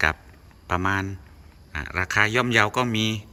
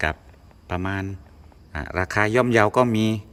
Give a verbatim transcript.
กับประมาณราคาย่อมเยาก็มี